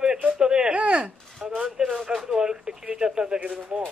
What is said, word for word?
ちょっとね、うん、あのアンテナの角度悪くて切れちゃったんだけれども。